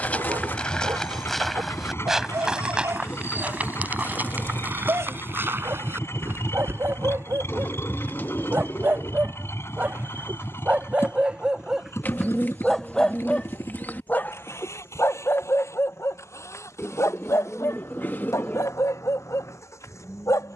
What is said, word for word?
(no speech)